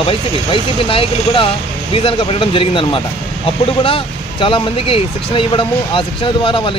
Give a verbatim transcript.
YCP YCP నాయకులు కూడా రీజన్గా పెట్టడం జరిగిందనమాట. అప్పుడు కూడా చాలామందికి శిక్షణ ఇవ్వడము, ఆ శిక్షణ ద్వారా వాళ్ళు